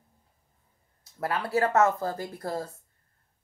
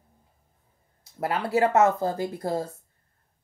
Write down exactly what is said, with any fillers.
But I'm going to get up off of it because